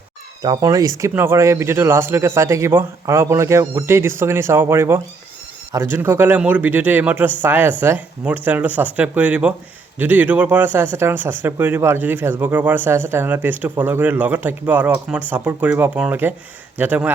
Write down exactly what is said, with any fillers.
তো আপোনালোকে স্কিপ নকৰাকৈ ভিডিঅ'টো লাষ্টলৈকে চাই থাকিব আৰু আপোনালোকে গোটেই দৃশ্যখিনি চাব পাৰিব আৰু যোনসকলে মোৰ ভিডিঅ'টো এইমাত্ৰ চাই আছে মোৰ চেনেলটো ছাবস্ক্ৰাইব কৰি দিব যদি ইউটিউবৰ পৰা চাই আছে তেনেহ'লে ছাবস্ক্ৰাইব কৰি দিব আৰু যদি ফেচবুকৰ পৰা চাই আছে তেনেহ'লে পেজটো ফ'ল' কৰি লগত থাকিব আৰু অকণমান ছাপোৰ্ট কৰিব আপোনালোকে যাতে মই